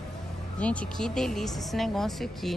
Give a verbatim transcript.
Gente, que delícia esse negócio aqui.